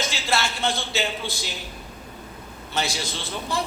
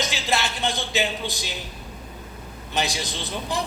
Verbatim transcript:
de dracmas o templo, sim. Mas Jesus não pagou.